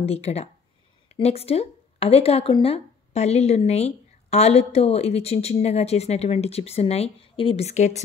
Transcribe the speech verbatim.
ఉంది ఇక్కడ. నెక్స్ట్ అవే కాకుండా పల్లీలు ఉన్నాయి, ఆలుతో ఇవి చిన్న చిన్నగా చేసినటువంటి చిప్స్ ఉన్నాయి, ఇవి బిస్కెట్స్